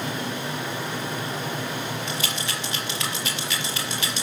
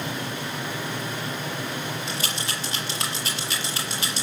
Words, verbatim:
(no speech)